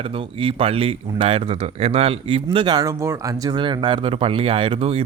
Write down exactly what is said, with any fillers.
ഈ പള്ളി ഉണ്ടായിരുന്നത്. എന്നാൽ ഇന്ന് കാണുമ്പോൾ അഞ്ച് നില ഉണ്ടായിരുന്ന ഒരു പള്ളിയായിരുന്നു ഇത്.